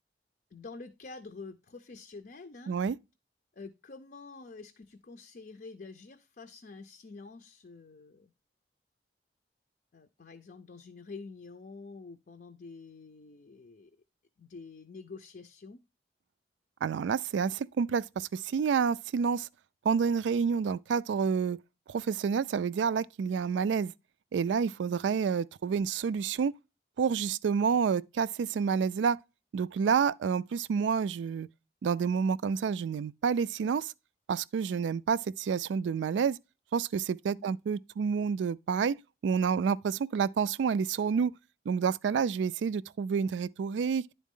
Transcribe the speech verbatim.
Dans le cadre professionnel, hein, Oui. heu, comment, heu, est-ce que tu conseillerais d'agir face à un silence, heu heu, par exemple dans une réunion ou pendant des des négociations? Alors là, c'est assez complexe parce que s'il y a un silence pendant une réunion dans le cadre, heu, professionnel, ça veut dire là qu'il y a un malaise et là, il faudrait, heu, trouver une solution pour justement, heu, casser ce malaise-là. Donc là, heu, en plus, moi, je dans des moments comme ça, je n'aime pas les silences parce que je n'aime pas cette situation de malaise. Je pense que c'est peut-être un peu tout le monde, heu, pareil, où on a l'impression que l'attention, elle est sur nous. Donc dans ce cas-là, je vais essayer de trouver une rhétorique,